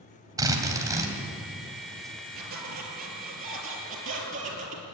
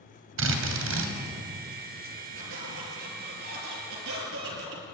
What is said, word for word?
(no speech)